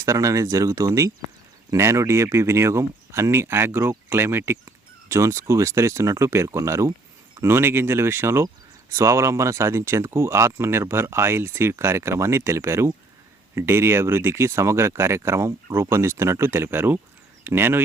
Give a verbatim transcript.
విస్తరణ అనేది జరుగుతుంది. నానో డిఏపి వినియోగం అన్ని ఆగ్రో క్లైమేటిక్ జోన్స్కు విస్తరిస్తున్నట్లు పేర్కొన్నారు. నూనె గింజల విషయంలో స్వావలంబన సాధించేందుకు ఆత్మనిర్భర్ ఆయిల్ సీడ్ కార్యక్రమాన్ని తెలిపారు. డైరీ అభివృద్ధికి సమగ్ర కార్యక్రమం రూపొందిస్తున్నట్లు తెలిపారు. నానో